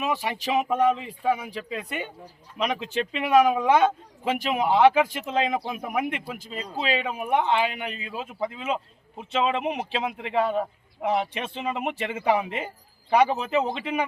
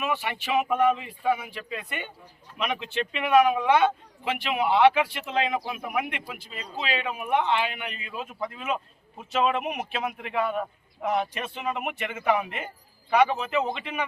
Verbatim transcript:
సంక్షేమ ఫలాలు ఇస్తానని చెప్పేసి మనకు చెప్పిన దానివల్ల కొంచెం ఆకర్షితులైన కొంతమంది కొంచెం ఎక్కువ వేయడం వల్ల ఆయన ఈరోజు పదవిలో కూర్చోవడము ముఖ్యమంత్రిగా చేస్తుండడము జరుగుతూ ఉంది. కాకపోతే ఒకటిన్నర